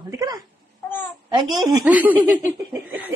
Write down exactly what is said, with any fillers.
Halika na. Okay.